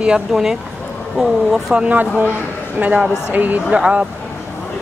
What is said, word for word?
يردونه ووفرنا لهم ملابس عيد، لعاب.